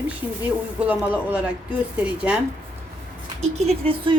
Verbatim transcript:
Şimdi uygulamalı olarak göstereceğim. iki litre suyu